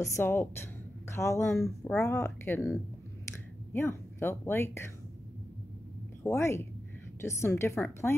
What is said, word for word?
basalt column rock, and yeah, felt like Hawaii. Just some different plants.